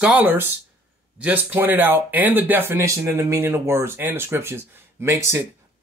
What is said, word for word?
scholars just pointed out, and the definition and the meaning of words and the scriptures makes it